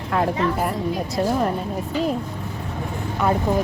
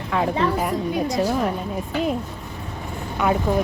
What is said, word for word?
ఆడుకుంటా ఉండొచ్చు అని అనేసి ఆడుకోవచ్చు.